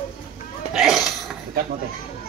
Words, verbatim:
Dekat mo, te.